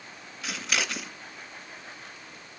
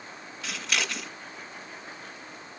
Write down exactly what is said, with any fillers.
(no speech)